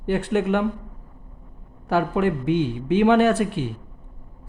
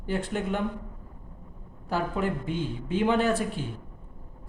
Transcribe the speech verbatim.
x লিখলাম, তারপরে B, B মানে আছে কি